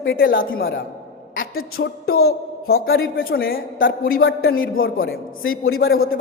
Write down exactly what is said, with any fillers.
পেটে লাথি মারা। একটা ছোট্ট হকারির পেছনে তার পরিবারটা নির্ভর করে, সেই পরিবারে হতে